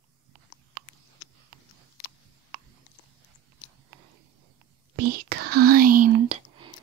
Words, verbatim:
Be kind